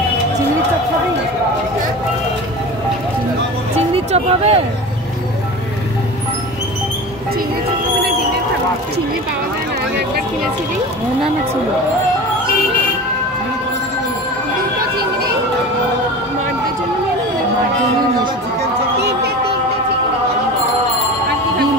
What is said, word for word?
চিংড়ির চপ খাবি? চিংড়ির চপ হবে? চিংড়ি চপ হবে না ডিমের খাবো? চিংড়ি পাওয়া যায় না, আমি একবার কিনেছিলি। না না ছিল দুটো চিংড়ি মারদের জন্য নিয়ে নেব।